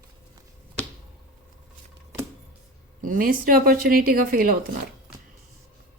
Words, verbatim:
Missed ఆపర్చునిటీగా feel అవుతున్నారు.